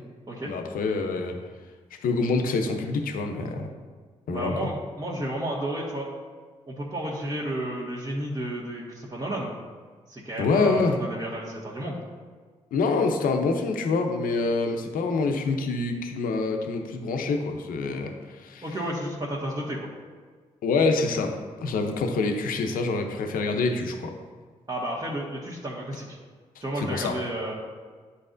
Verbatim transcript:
OK. Mais après, heu, je peux comprendre que ça ait son public, tu vois? Mais mais Bah, voilà. moi moi, j'ai vraiment adoré, tu vois? On peut pas retirer le le génie de de Christopher Nolan. C'est quand Ouais, même, heu, c'est ouais. l'un des meilleurs réalisateurs du monde. Non, c'était un bon film, tu vois? Mais heu, c'est pas vraiment les films qui qui m'a qui m'ont le plus branché, quoi. C'est OK, ouais, c'est juste pas ta tasse de thé, quoi. Ouais, c'est ça. J'avoue qu'entre Les Tuches et ça, j'aurais préféré regarder Les Tuches, quoi. Ah bah, après le le Tuche, c'est un grand classique. Tu vois, moi, C'est je l'ai pour regardé, ça. heu